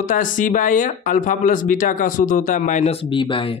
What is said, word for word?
होता है सी बाय ए, alpha plus beta का सूत्र होता है माइनस बी बाय ए।